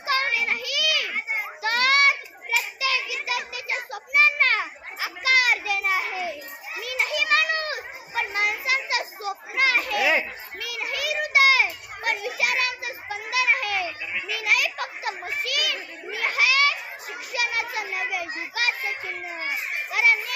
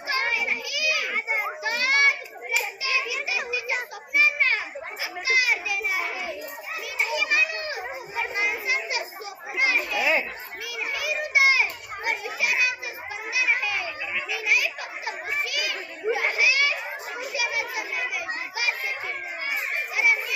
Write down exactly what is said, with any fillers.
प्रत्येक विद्यार्थ्याच्या स्वप्नांना आकार देणार आहे. मी नाही माणूस पण माणसांचं स्वप्न आहे. मी नाही हृदय पण विचारांचं स्पंदन आहे. मी नाही फक्त मशीन, मी आहे शिक्षणाचं नव्हे विकासाचं चिन्ह.